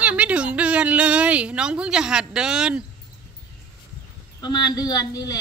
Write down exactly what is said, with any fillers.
ยังไม่ถึงเดือนเลยน้องเพิ่งจะหัดเดินประมาณเดือนนี่แหละ